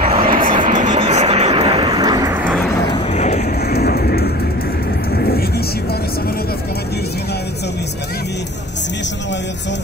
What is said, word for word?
Hepsi wtedy istnieje. Идущие пары самолетов командир звена авиационной эскадрильи смешанного авиационного